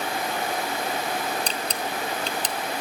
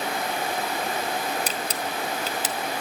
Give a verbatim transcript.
(no speech)